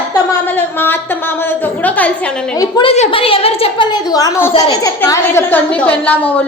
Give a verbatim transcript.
అత్త మామల మా అత్త మామలతో కూడా కలిసాను నేను. ఇప్పుడు మరి ఎవరు చెప్పలేదు, ఆమె ఒకసారి చెప్తాను.